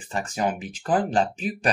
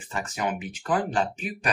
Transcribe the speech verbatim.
extraction Bitcoin la plus